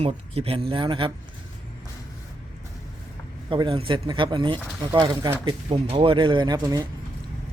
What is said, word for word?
หมดกี่แผ่นแล้วนะครับก็เป็นอันเสร็จนะครับอันนี้แล้วก็ทำการปิดปุ่ม power ได้เลยนะครับตรงนี้